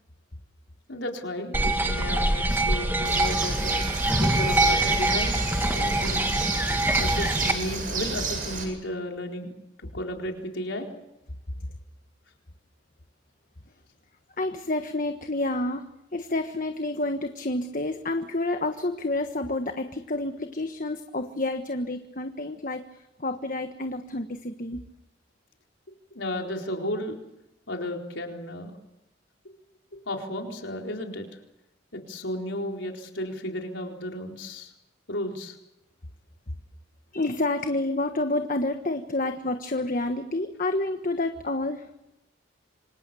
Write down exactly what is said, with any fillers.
And that's why people there also avoid the harsh deadlines. Assessment will assessment make uh, learning to collaborate with A I? It's definitely, yeah, it's definitely going to change this. I'm curious, also curious about the ethical implications of A I generate content like copyright and authenticity. Uh, that's the whole other can uh, of worms, uh, isn't it? It's so new. We are still figuring out the rules. Rules. Exactly. What about other tech like virtual reality? Are you into that all?